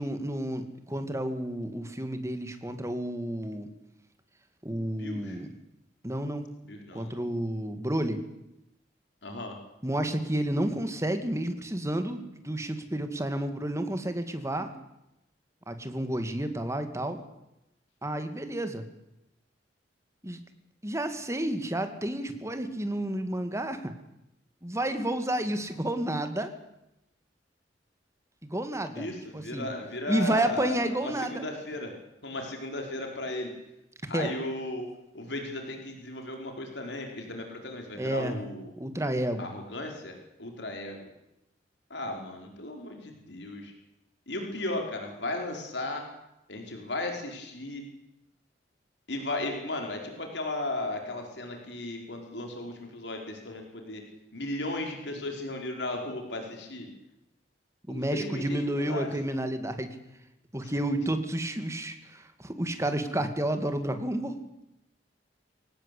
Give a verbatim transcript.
no, no, contra o, o filme deles, contra o... o não, não, contra o Broly. Uhum. Mostra que ele não consegue, mesmo precisando do instinto superior para sair na mão do Broly, ele não consegue ativar. Ativa um Gogeta lá e tal. Aí, beleza. Já sei, já tem spoiler que no, no mangá vai, vai usar isso igual nada. Igual nada. Isso, tipo assim, vira, vira e vai apanhar igual uma nada. Segunda-feira, uma segunda-feira pra ele. É. Aí o, o Vegeta tem que desenvolver alguma coisa também, porque ele também é protagonista. Vai é, o, Ultra Ego. Arrogância, Ultra Ego. Ah, mano, pelo amor de Deus. E o pior, cara, vai lançar, a gente vai assistir e vai... Mano, é tipo aquela, aquela cena que, quando lançou o último episódio desse Torneio do Poder, milhões de pessoas se reuniram na rua pra assistir. O México diminuiu a criminalidade, porque eu, todos os, os, os caras do cartel adoram Dragon Ball.